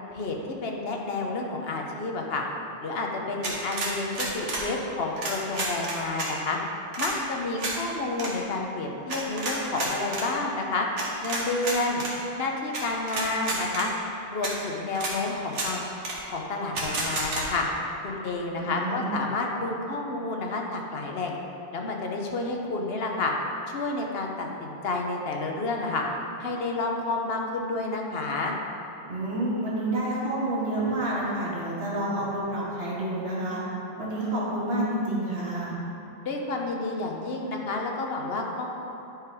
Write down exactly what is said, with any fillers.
เพจที่เป็นแนะแนวเรื่องของอาชีพอะค่ะหรืออาจจะเป็นอีกอันนึงก็คือเว็บของกระทรวงแรงงานนะคะมักจะมีข้อมูลในการเปรียบเทียบในเรื่องของอะไรบ้างนะคะเงินเดือนหน้าที่การงานนะคะรวมถึงแนวโน้มของการของตลาดแรงงานนะคะคุณเองนะคะก็สามารถดูข้อมูลนะคะจากหลายแหล่งแล้วมันจะได้ช่วยให้คุณนี่แหละค่ะช่วยในการตัดสินใจในแต่ละเรื่องนะคะให้ได้รอบคอบมากขึ้นด้วยนะคะอืมวันนี้ได้ข้อมูลเยอะมากเลยค่ะเดี๋ยวจะลองเอาไปปรับใช้ดูนะคะวันนี้ขอบคุณมากจริงๆค่ะด้วยความยินดีอย่างยิ่งนะคะแล้วก็หวังว่า